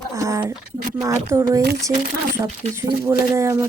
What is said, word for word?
আর মা তো রয়েছে, সব কিছুই বলে দেয় আমাকে।